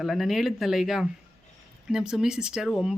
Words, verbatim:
ಅಲ್ಲ ನಾನು ಹೇಳಿದ್ನಲ್ಲ ಈಗ ನಮ್ಮ ಸುಮಿ ಸಿಸ್ಟರು ಒಂಬ